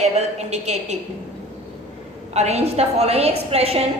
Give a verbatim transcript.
variable indicative. Arrange the following expression